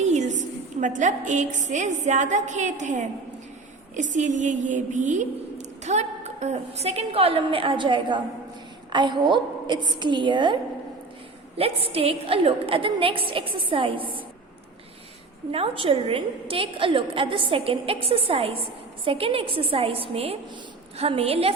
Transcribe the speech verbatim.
Fields मतलब एक से ज्यादा खेत है, इसीलिए ये भी थर्ड सेकंड कॉलम में आ जाएगा। I hope it's clear. Let's take a look at the next exercise. Now children, take a look at the second exercise. Second exercise में हमें लेफ्ट